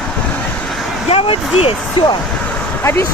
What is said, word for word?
Я вот здесь, все. Обещаю.